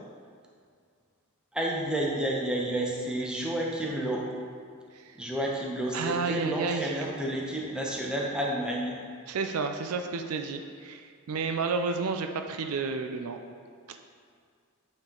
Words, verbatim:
Aïe, aïe, aïe, aïe, aïe, c'est Joachim Löw. Joachim Löw, c'était Aïe, aïe, aïe. l'entraîneur de l'équipe nationale Allemagne. C'est ça, c'est ça ce que je t'ai dit. Mais malheureusement, j'ai pas pris le, le nom.